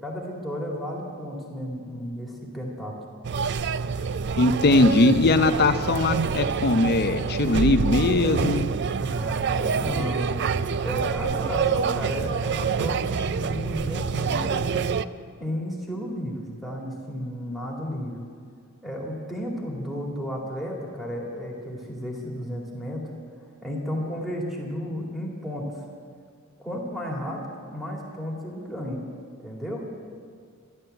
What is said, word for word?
Cada vitória vale pontos, né, nesse pentatlo. Entendi. E a natação lá é como? É tiro livre mesmo? Em estilo livre, tá? Em nado livre. É, o tempo do, do atleta, cara, é, é que ele fizer esses duzentos metros, é então convertido em pontos. Quanto mais rápido, mais pontos ele ganha, entendeu?